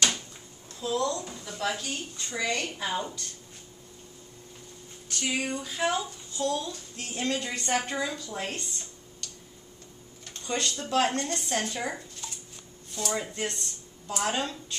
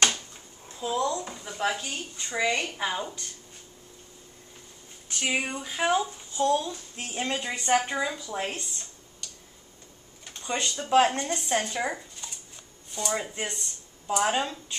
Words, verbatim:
pull the Bucky tray out to help hold the image receptor in place. Push the button in the center for this bottom